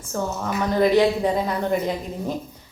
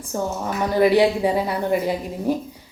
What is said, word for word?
So ಅಮ್ಮನೂ ರೆಡಿಯಾಗಿದ್ದಾರೆ, ನಾನು ರೆಡಿಯಾಗಿದ್ದೀನಿ.